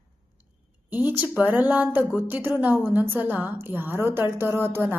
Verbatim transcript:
ಈಜು ಬರಲ್ಲ ಅಂತ ಗೊತ್ತಿದ್ರು ನಾವು ಒಂದೊಂದ್ಸಲ ಯಾರೋ ತಳ್ತಾರೋ ಅಥವಾ